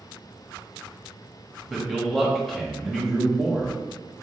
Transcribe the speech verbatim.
With ill luck came, and he grew poor.